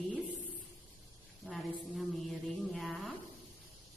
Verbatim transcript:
garis, garisnya miring ya.